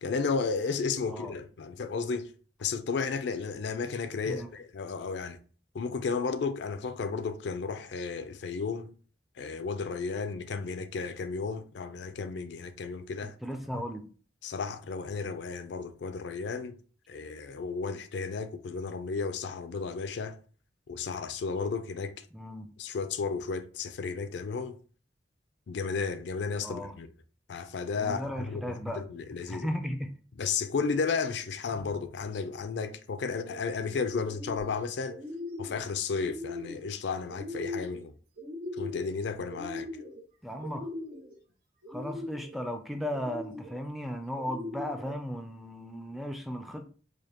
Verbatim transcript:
كان هو اس- اسمه اه. كده يعني، فاهم قصدي؟ بس الطبيعي هناك لا، لا- الاماكن هناك رايقه مم. رايقة أو, أو, او يعني. وممكن كمان برضو انا بفكر برضو كان نروح آه، الفيوم، آه، وادي الريان، نكامب هناك كام يوم، نقعد هناك كامبينج هناك كام يوم كده. كنت لسه هقول. الصراحه روقان الروقان برضو في وادي الريان، آه، ووادي حيتان هناك، وكثبان الرمليه، والصحراء البيضاء يا باشا، والصحراء السوداء برضو هناك. مم. شويه صور وشويه سفاري هناك تعملهم، جمدان جمدان يا اسطى اه. بأمانة. ف- فده وزرع الفراخ بقى. لذيذه. بس كل ده بقى مش مش حالا برضو، عندك عندك هو كان قبل قبل كده بشويه، مثلا شهر اربعه مثلا، وفي اخر الصيف يعني قشطه، انا معاك في اي حاجه منهم. شوف انت إيه دنيتك وانا معاك. يا عم خلاص قشطة، لو كده انت فاهمني، هنقعد بقى فاهم ونرسم الخطة